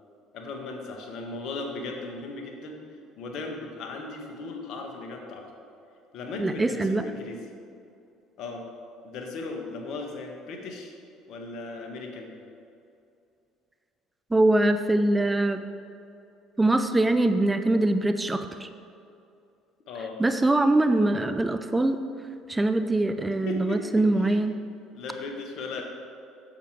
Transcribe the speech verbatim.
قبل ما انسى عشان الموضوع ده بجد مهم جدا، ودايما بيبقى عندي فضول اعرف الاجابه بتاعته. لما انت لا بتدرسي اسأل بقى. الانجليزي، اه بتدرسي له لا مؤاخذه يعني بريتش ولا امريكان؟ هو في ال في مصر يعني بنعتمد البريتش أكتر، اه بس هو عموما م- الأطفال عشان أنا بدي آه، لغاية سن معين. لا بريتش ولا